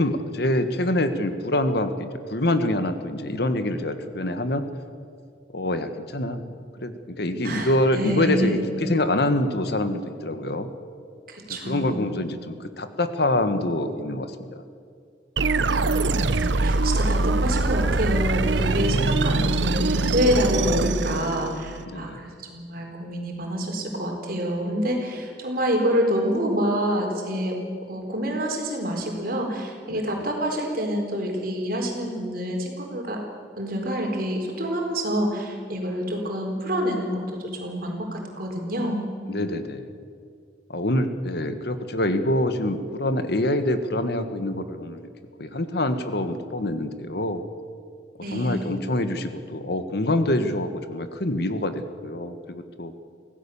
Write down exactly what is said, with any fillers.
음 제 최근에 좀 불안과 이제 불만 중에 하나는 또 인제 이런 얘기를 제가 주변에 하면 "어 야 괜찮아." 그래도 그러니까 이게 이걸 이거에 대해서 이렇게 네. 깊게 생각 안 하는 또 사람들도 있더라고요. 그래서 그런 걸 그쵸. 보면서 인제 좀 그 답답함도 있는 것 같습니다. 진짜 답답하실 것 같아요. 이게 생각하면 정말 왜 나고 그럴까. 아 네. 그래서 정말 고민이 많으셨을 것 같아요. 근데 정말 이거를 너무 막 이제 어 고민을 하시지 마시고요. 이게 네. 답답하실 때는 또 이렇게 일하시는 분들 친구분과 분들과 이렇게 소통하면서 이거를 쪼끔 풀어내는 것도 또 좋은 방법 같거든요. 네네네. 아 오늘 네 그래 갖고 제가 이거 지금 불안해 에이아이에 대해 불안해하고 있는 거를 오늘 이렇게 거의 한탄처럼 털어냈는데요. 어 정말 네. 경청해 주시고 또 어 공감도 해 주셔 갖고 정말 큰 위로가 됐고요. 그리고 또